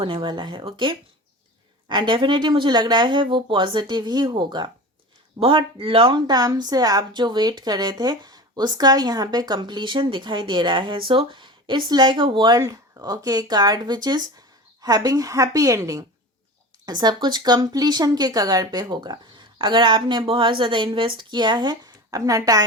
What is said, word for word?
होने वाला है। ओके, एंड डेफिनेटली मुझे लग रहा है वो पॉजिटिव ही होगा। बहुत लॉन्ग टर्म से आप जो वेट कर रहे थे उसका यहाँ पे कंप्लीशन दिखाई दे रहा है। So it's like a world okay card which is having happy ending. सब कुछ कंप्लीशन के कगार पे होगा। अगर आपने बहुत ज़्यादा इन्वेस्ट किया है, अपना टाइम